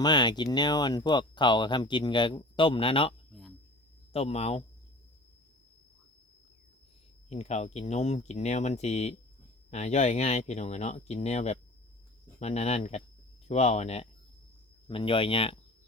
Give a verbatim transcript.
มากินแนวอันพวกข้าวทำกินกับต้มนะเนาะต้มเอากินข้าวกินนมกินแนวมันสีอ่าย่อยง่ายพี่น้องเนาะกินแนวแบบมันนั่นกันคือว่าเนี่ยมันย่อยยาก